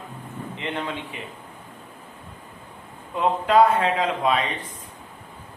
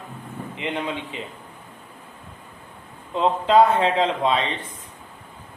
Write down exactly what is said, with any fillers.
ए number लिखिए, octahedral bytes